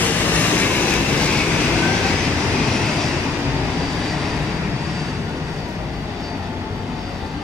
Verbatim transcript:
(no speech)